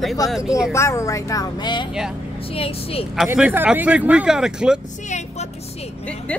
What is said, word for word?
the fuck to go viral right now, man. Yeah. She ain't shit. I and think I think we got a clip. She ain't fucking shit, man. This